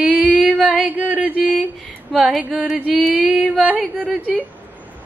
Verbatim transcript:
Waheguru ji Waheguru ji Waheguru ji.